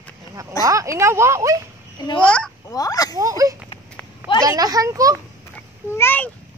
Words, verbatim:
Wa, inawa, uy. Inawa? Wa? Wa, uy. Ganahan ko. Nay.